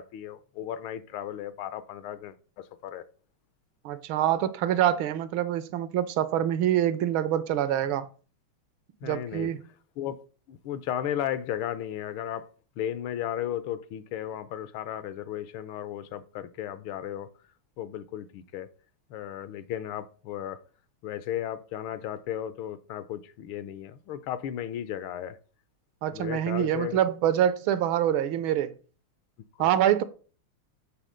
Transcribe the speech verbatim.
जाती है, overnight travel है, बारह पंद्रह घंटे का सफर है। अच्छा हाँ, तो थक जाते हैं, मतलब इसका मतलब सफर में ही एक दिन लगभग चला जाएगा, नहीं जबकि। नहीं, वो वो जाने लायक जगह नहीं है। अगर आप प्लेन में जा रहे हो तो ठीक है, वहाँ पर सारा रिजर्वेशन और वो सब करके आप जा रहे हो तो बिल्कुल ठीक है। अ, लेकिन आप अ, वैसे आप जाना चाहते हो तो उतना कुछ ये नहीं है, और काफ़ी महंगी जगह है अच्छा मेरे महंगी ख्याल है, से। मतलब बजट से बाहर हो जाएगी मेरे। हाँ भाई, तो